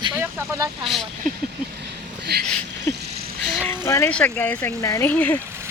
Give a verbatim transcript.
Koyok sa kulas hawat. Wala siya guys, ang nanay niya.